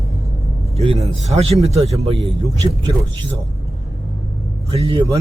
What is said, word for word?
여기는 사십 미터 전방에 육십 킬로미터 시속. 걸리면